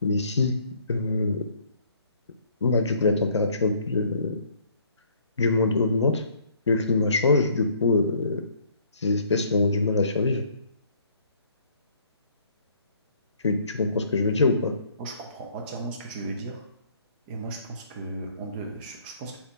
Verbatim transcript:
Mais si, euh, bah, du coup, la température de- du monde augmente, le climat change, du coup, euh, ces espèces auront du mal à survivre. Tu, tu comprends ce que je veux dire ou pas? Moi, je comprends entièrement ce que tu veux dire. Et moi, je pense que, on de- je je pense